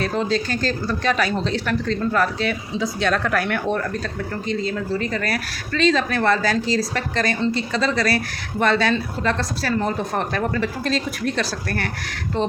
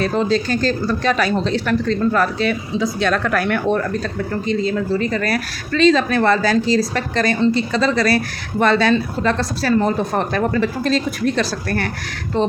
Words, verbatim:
तो देखें कि मतलब क्या टाइम होगा। इस टाइम तकरीबन रात के दस ग्यारह का टाइम है और अभी तक बच्चों के लिए मजदूरी कर रहे हैं। प्लीज़ अपने वालिदैन की रिस्पेक्ट करें, उनकी कदर करें। वालिदैन खुदा का सबसे अनमोल तोहफ़ा होता है, वो अपने बच्चों के लिए कुछ भी कर सकते हैं। तो